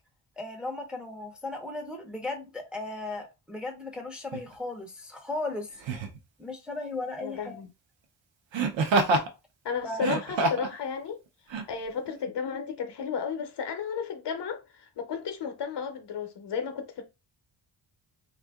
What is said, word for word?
آه، اللي هما كانوا في سنة أولى دول بجد، آه، بجد ما كانوش شبهي خالص خالص، مش شبهي ولا يا أي حاجة. لهوي! انا ف... الصراحه الصراحه يعني آه، فتره الجامعه عندي كانت حلوه قوي، بس انا وانا في الجامعه ما كنتش مهتمه قوي بالدراسه زي ما كنت في